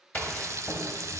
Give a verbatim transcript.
(no speech)